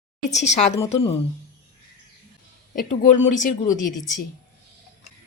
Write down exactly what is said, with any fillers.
দিচ্ছি স্বাদ মতো নুন, একটু গোলমরিচের গুঁড়ো দিয়ে দিচ্ছি,